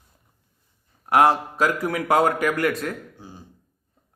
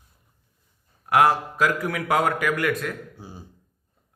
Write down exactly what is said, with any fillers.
આ curcumin power tablet છે,